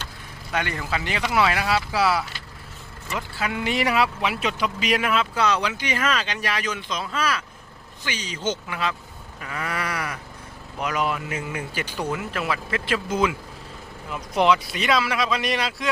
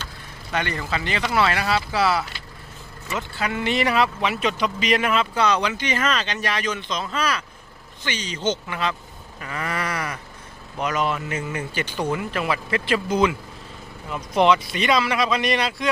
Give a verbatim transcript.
รายละเอียดของคันนี้สักหน่อยนะครับก็รถคันนี้นะครับวันจดทะเบียนนะครับก็วันที่ห้ากันยายนสองห้าสี่หกนะครับอ่าบลหนึ่งหนึ่งเจ็ดศูนย์จังหวัดเพชรบูรณ์นะครับฟอร์ดสีดำนะครับคันนี้นะเครื่อง